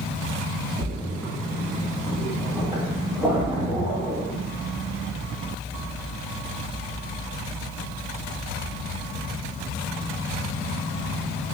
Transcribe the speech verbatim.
(no speech)